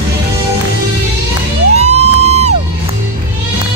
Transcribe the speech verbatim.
(no speech)